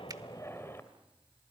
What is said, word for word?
(no speech)